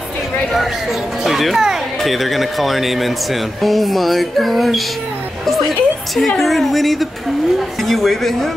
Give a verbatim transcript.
You do? Okay, they're gonna call our name in soon. Oh my gosh. Is that Tigger and Winnie the Pooh? Can you wave at him?